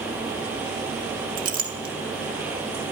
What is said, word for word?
(no speech)